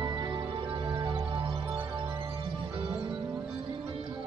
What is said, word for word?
(no speech)